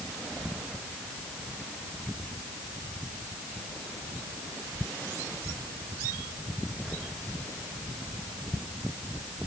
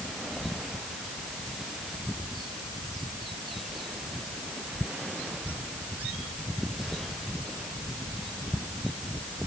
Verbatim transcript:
(no speech)